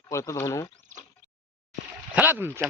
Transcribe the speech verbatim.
पळतात म्हणून चला तुमच्या